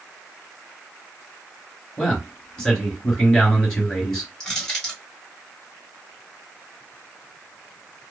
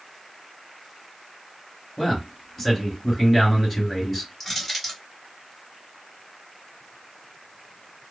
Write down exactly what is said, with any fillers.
"Well," said he, looking down on the two ladies.